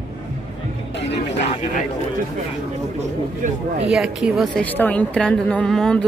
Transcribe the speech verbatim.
E aqui vocês estão entrando no mundo